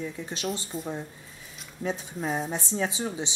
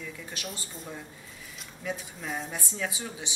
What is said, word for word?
quelque chose pour euh, mettre ma, ma signature dessus.